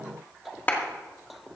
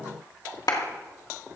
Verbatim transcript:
(no speech)